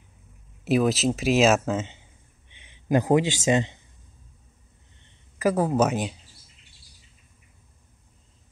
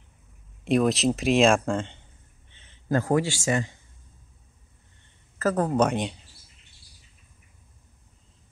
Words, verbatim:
и очень приятно. Находишься как в бане.